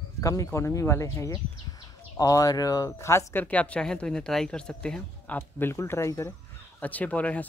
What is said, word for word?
कम economy वाले हैं ये, और ख़ास करके आप चाहें तो इन्हें ट्राई कर सकते हैं। आप बिल्कुल ट्राई करें, अच्छे बॉलर हैं